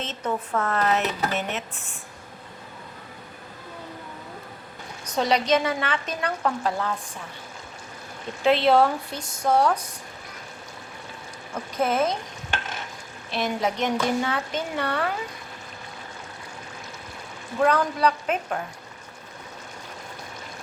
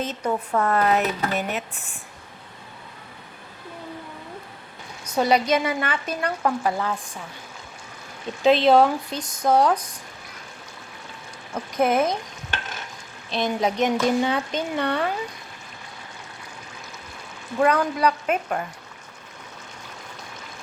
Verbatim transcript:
three to five minutes. So, lagyan na natin ng pampalasa. Ito yung fish sauce. Okay. And lagyan din natin ng ground black pepper.